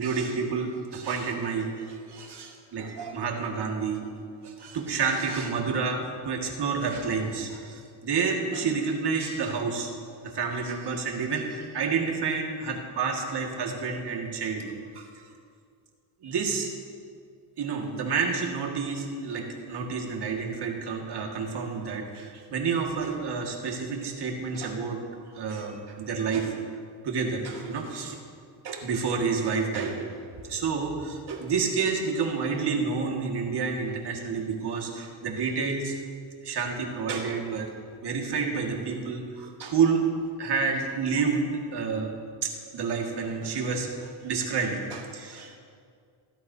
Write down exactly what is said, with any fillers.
including people appointed by like Mahatma Gandhi, took Shanti to Madura to explore her claims. There she recognized the house, the family members, and even identified her past life husband and childhood. This, you know, the man she noticed, like noticed and identified, uh, confirmed that many of her uh, specific statements about uh, their life together, you know, before his wife died. So this case became widely known in India and internationally because the details Shanti provided were verified by the people who had lived uh, the life when she was describing.